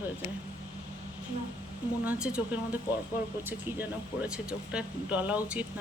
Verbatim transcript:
হয়ে যায়। মনে হচ্ছে চোখের মধ্যে কড়কড় করছে, কি যেন পড়েছে, চোখটা ডলা উচিত না।